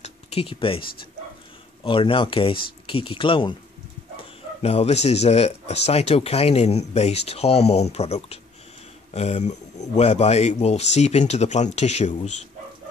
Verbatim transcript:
Kiki Paste, or in our case Kiki Clone. Now this is a, a cytokinin based hormone product, um, whereby it will seep into the plant tissues